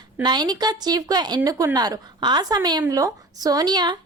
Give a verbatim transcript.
నైనిక చీఫ్గా ఎన్నుకున్నారు. ఆ సమయంలో సోనియా